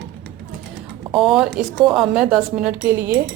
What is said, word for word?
और इसको अब मैं दस मिनट के लिए